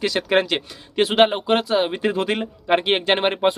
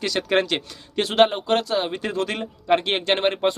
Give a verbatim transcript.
शेतकऱ्यांचे ते सुद्धा लवकरच वितरित होतील, कारण की एक जानेवारी पासून